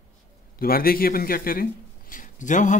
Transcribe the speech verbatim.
दोबारा देखिए अपन क्या करें, जब हम